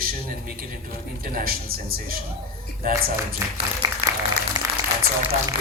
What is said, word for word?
and make it into an international sensation. That's our objective. Uh, and so